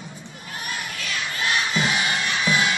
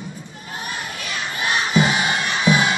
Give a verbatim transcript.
(no speech)